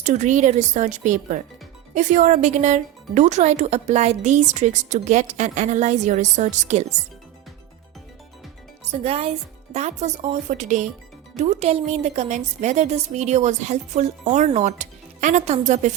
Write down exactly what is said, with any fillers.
to read a research paper. If you are a beginner, do try to apply these tricks to get and analyze your research skills. So guys, that was all for today. Do tell me in the comments whether this video was helpful or not, and a thumbs up if